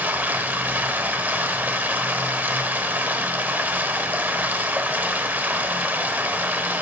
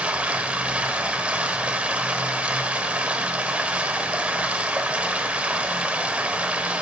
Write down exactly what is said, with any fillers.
(no speech)